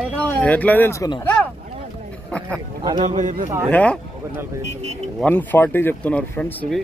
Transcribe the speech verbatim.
ఎట్లా తెలుసుకున్నావు? One forty చెప్తున్నారు ఫ్రెండ్స్ ఇవి.